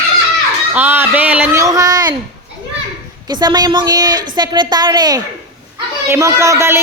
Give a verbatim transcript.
Ah, Bel, lanyuhan. Kisa may imong i-secretary. Imong kaugali